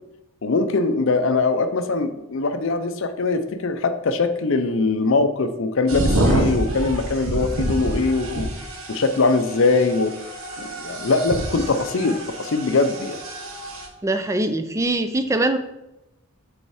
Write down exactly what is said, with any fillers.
وممكن ده انا اوقات مثلا الواحد يقعد يسرح كده يفتكر حتى شكل الموقف، وكان لابس ايه، وكان المكان اللي هو فيه لونه ايه، و- وشكله عامل ازاي و... لا لا، كل تفاصيل تفاصيل بجد يعني. ده حقيقي. في في كمان